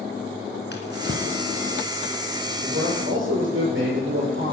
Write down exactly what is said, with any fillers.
The work also is going to bathe into a pond.